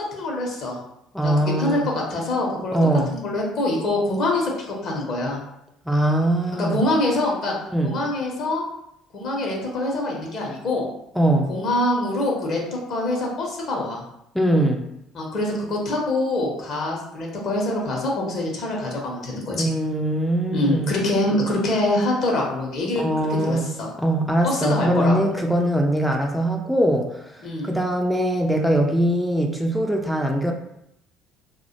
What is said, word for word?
똑같은 걸로 했어. 나 그게 편할 것 아, 같아서 그걸로 똑같은 어, 걸로 했고, 이거 공항에서 픽업하는 거야. 그러니까 아, 공항에서, 그러니까 응, 공항에서, 공항에 렌터카 회사가 있는 게 아니고, 어, 공항으로 그 렌터카 회사 버스가 와. 응, 어, 그래서 그거 타고 가, 렌터카 회사로 가서 거기서 이제 차를 가져가면 되는 거지. 음, 음, 그렇게, 그렇게 하더라고. 어, 얘기를 그렇게 들었어. 어, 버스가 알았어. 갈 그러면은 거라고. 그거는 언니가 알아서 하고, 그 음. 다음에 내가 여기 주소를 다 남겨